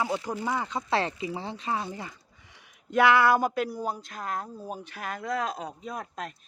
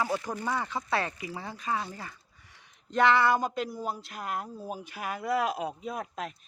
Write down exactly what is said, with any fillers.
อดทนมากเขาแตกกิ่งมาข้างๆนี่ค่ะยาวมาเป็นงวงช้างงวงช้างแล้วออกยอดไป